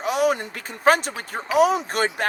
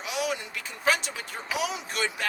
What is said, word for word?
own and be confronted with your own good, bad